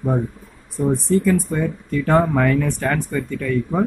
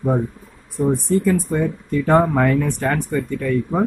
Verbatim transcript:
So secant square theta minus tan square theta equal